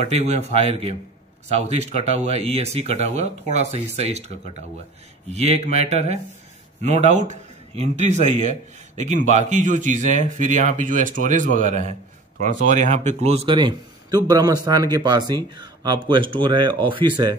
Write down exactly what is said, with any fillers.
कटे हुए हैं फायर के, साउथ ईस्ट कटा हुआ है, ईएससी कटा हुआ है, थोड़ा सा हिस्सा ईस्ट का कटा हुआ है, ये एक मैटर है। नो डाउट एंट्री सही है, लेकिन बाकी जो चीजें हैं, फिर यहाँ पे जो स्टोरेज वगैरह है, थोड़ा सा और यहाँ पे क्लोज करें तो ब्रह्म स्थान के पास ही आपको स्टोर है, ऑफिस है,